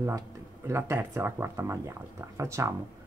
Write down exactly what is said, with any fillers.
la, la terza e la quarta maglia alta. Facciamo